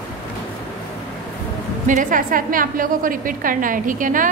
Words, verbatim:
मेरे साथ साथ में आप लोगों को रिपीट करना है, ठीक है ना।